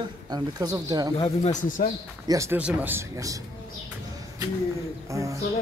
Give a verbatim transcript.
and because of them... You have a mess inside? Yes, there's a mess, yes. Uh,